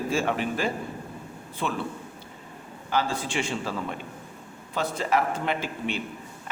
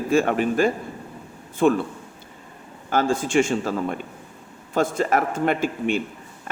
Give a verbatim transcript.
அப்படின்ட்டு சொல்லும் அந்த சிச்சுவேஷனுக்கு தகுந்த மாதிரி. ஃபஸ்ட்டு அர்த்மெட்டிக் மீன்.